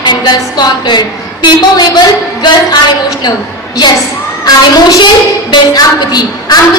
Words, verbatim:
and thus conquered. People label thus are emotional. Yes, an emotion builds empathy. Empathy